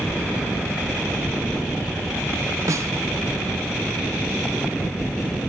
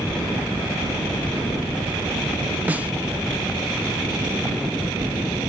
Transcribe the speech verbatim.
(no speech)